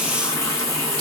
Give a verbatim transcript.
(no speech)